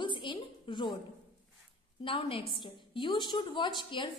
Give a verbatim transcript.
in road. Now next, you should watch carefully